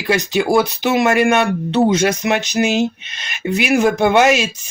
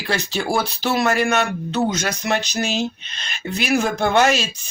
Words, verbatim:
кількості оцту маринад дуже смачний. Він випивається